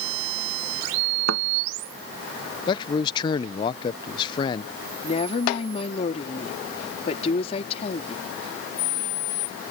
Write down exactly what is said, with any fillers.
Dutch Bruce turned and walked up to his friend. Never mind my lording me, but do as I tell you.